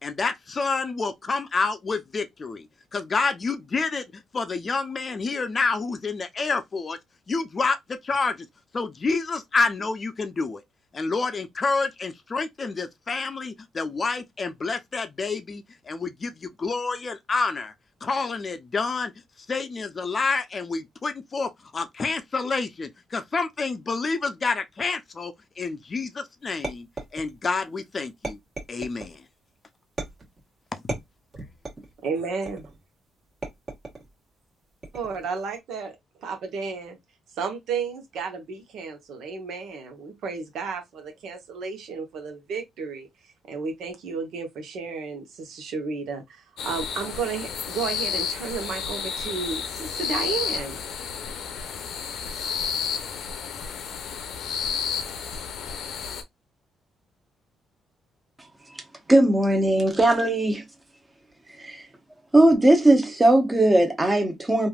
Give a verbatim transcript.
And that son will come out with victory. Because, God, you did it for the young man here now who's in the Air Force. You dropped the charges. So, Jesus, I know you can do it. And, Lord, encourage and strengthen this family, the wife, and bless that baby. And we give you glory and honor, calling it done. Satan is a liar, and we putting forth a cancellation. Because some things believers got to cancel in Jesus' name. And, God, we thank you. Amen. Amen. Lord, I like that, Papa Dan. Some things got to be canceled. Amen. We praise God for the cancellation, for the victory. And we thank you again for sharing, Sister Sharita. Um, I'm going to go ahead and turn the mic over to Sister Diane. Good morning, family. Oh, this is so good. I'm torn